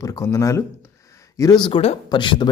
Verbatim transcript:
హృదయపూర్వక వందనాలు. ఈరోజు కూడా పరిశుద్ధ